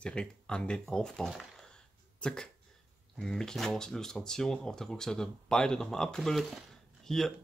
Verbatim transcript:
direkt an den Aufbau. Zack, Mickey Mouse Illustration auf der Rückseite beide nochmal abgebildet. Hier